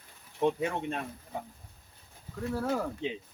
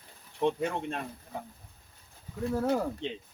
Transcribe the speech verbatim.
저대로 그냥 해봐. 그러면은 예.